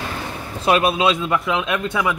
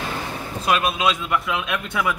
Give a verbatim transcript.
Sorry about the noise in the background. Every time I do